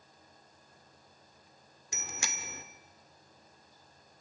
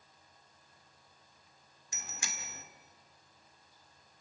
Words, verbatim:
(no speech)